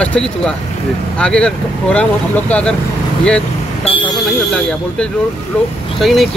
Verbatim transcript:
स्थगित हुआ। आगे का प्रोग्राम हम लोग का अगर ये ट्रांसफार्मर नहीं बदला गया, वोल्टेज लो, लो सही नहीं किया